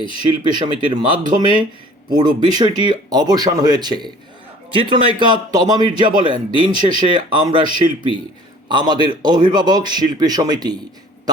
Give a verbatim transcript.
শিল্পী সমিতির মাধ্যমে পুরো বিষয়টি অবসান হয়েছে। চিত্রনায়িকা তমা মির্জা বলেন, দিন শেষে আমরা শিল্পী, আমাদের অভিভাবক শিল্পী সমিতি।